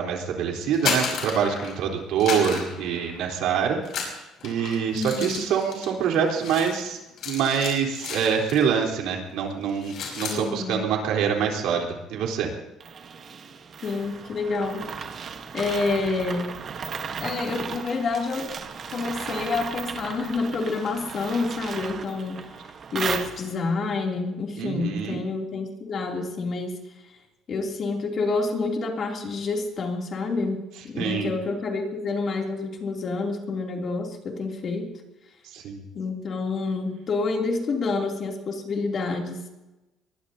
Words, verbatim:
mais estabelecida, né? Eu trabalho como tradutor e nessa área. E, só que isso são, são projetos mais, mais é, freelance, né? Não, não, não estou buscando uma carreira mais sólida. E você? Sim, que legal. É, é, eu, na verdade, eu comecei a pensar na, na programação, sabe? Então, U X design, enfim, uhum. tenho, tenho estudado, assim, mas eu sinto que eu gosto muito da parte de gestão, sabe? Sim. Que é o que eu acabei fazendo mais nos últimos anos com o meu negócio, que eu tenho feito. Sim. Então, estou ainda estudando, assim, as possibilidades.